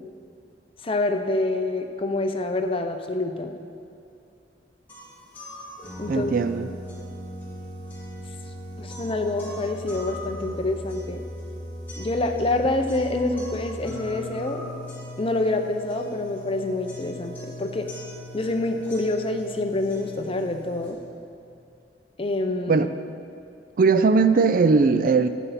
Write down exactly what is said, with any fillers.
saber de como esa verdad absoluta. Entonces, entiendo. Son algo parecido, bastante interesante. Yo la, la verdad ese, ese, ese deseo no lo hubiera pensado, pero me parece muy interesante, porque yo soy muy curiosa y siempre me gusta saber de todo. Eh, bueno, curiosamente el, el